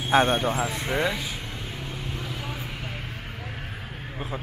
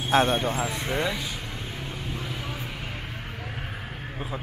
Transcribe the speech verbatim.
عددا هستش.